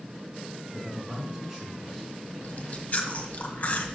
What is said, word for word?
With an advantage.